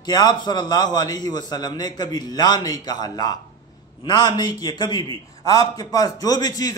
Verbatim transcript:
कि आप सल्लल्लाहु अलैहि वसल्लम ने कभी ला नहीं कहा, ला ना नहीं किया कभी भी। आपके पास जो भी चीज